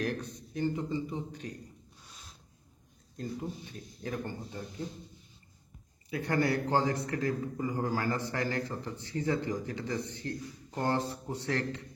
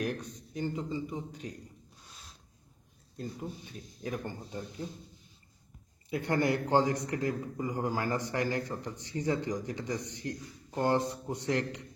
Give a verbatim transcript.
X into কিন্তু three into three এরকম হতো আর কি। এখানে কজ এক্সকে ডেরিভেটিভ করলে হবে মাইনাস সাইন এক্স, অর্থাৎ সি জাতীয় যেটাতে সি কস কোসেক